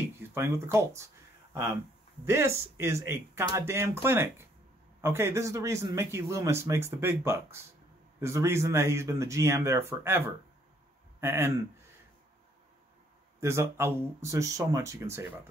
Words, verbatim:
He's playing with the Colts. Um, this is a goddamn clinic. Okay, this is the reason Mickey Loomis makes the big bucks. This is the reason that he's been the G M there forever. And there's a, a there's so much you can say about this.